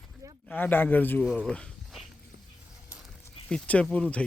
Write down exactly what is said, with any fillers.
આ ડાંગર જુઓ, હવે પિક્ચર પૂરું થઈ